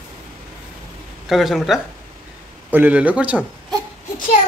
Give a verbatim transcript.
क्या करछन बेटा ओले ले ले करछन